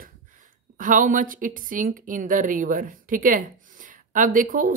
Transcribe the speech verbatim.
How much it sink in the river. ठीक है, अब देखो